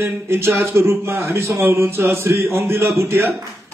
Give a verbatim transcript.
इंचार्जको रूपमा हामीसँग हुनुहुन्छ श्री अङ्दिला भुटिया।